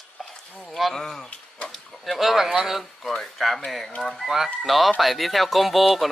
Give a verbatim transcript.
Ngon. À, em ớt là ngon hơn. Gỏi cá mè ngon quá. Nó phải đi theo combo của